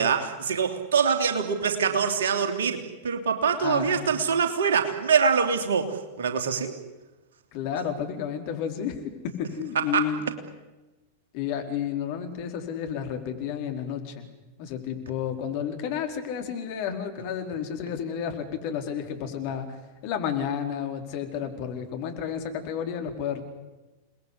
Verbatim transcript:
Dice como, todavía no cumples catorce a dormir. Pero papá, todavía ah. está el sol afuera. Me da lo mismo. ¿Una cosa así? Claro, prácticamente fue así. y, y, y normalmente esas series las repetían en la noche. O sea, tipo, cuando el canal se queda sin ideas, ¿no? El canal de televisión se queda sin ideas, repite las series que pasó en la, en la mañana, o etcétera, porque como entran en esa categoría, los pueden